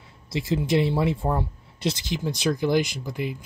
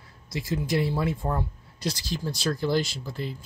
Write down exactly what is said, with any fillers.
they couldn't get any money for them just to keep them in circulation, but they